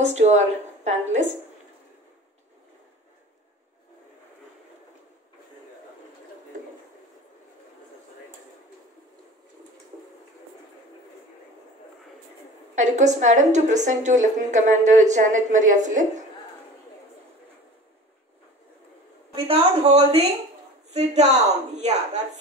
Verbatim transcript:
To our panelists. I request Madam to present to Lieutenant Commander Janet Maria Philip. Without holding, sit down. Yeah, that's